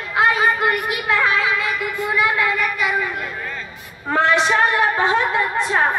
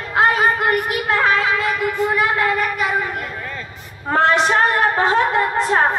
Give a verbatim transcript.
और स्कूल की पढ़ाई में दुगुना मेहनत करूंगी। माशाअल्लाह, बहुत अच्छा।